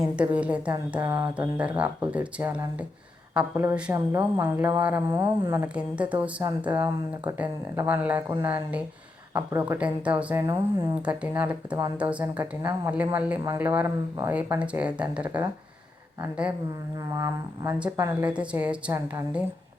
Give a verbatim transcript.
ఎంత వీలైతే అంత తొందరగా అప్పులు తీర్చేయాలండి. అప్పుల విషయంలో మంగళవారము మనకి ఎంత తోస్తే అంత ఒక టెన్ వన్ ల్యాక్ ఉన్నాయండి, అప్పుడు ఒక టెన్ థౌజండ్ కట్టినా లేకపోతే వన్ థౌజండ్ కట్టినా మళ్ళీ మళ్ళీ మంగళవారం ఏ పని చేయొద్దు అంటారు కదా, అంటే మా మంచి పనులు అయితే చేయొచ్చు అంట అండి.